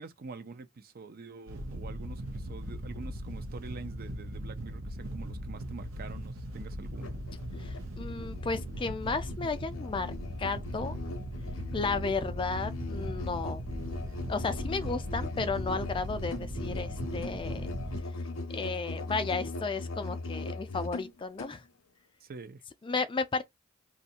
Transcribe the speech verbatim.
¿Tienes como algún episodio o algunos episodios, algunos como storylines de, de, de Black Mirror que sean como los que más te marcaron? No sé si tengas alguno. Mm, pues que más me hayan marcado, la verdad, no. O sea, sí me gustan, pero no al grado de decir, este, eh, vaya, esto es como que mi favorito, ¿no? Sí. Me, me, par-